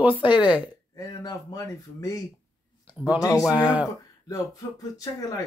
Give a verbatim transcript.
Don't say that. Ain't enough money for me. But no, why? Look, put, put, check it like